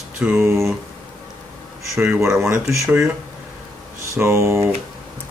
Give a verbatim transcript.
to show you what I wanted to show you. So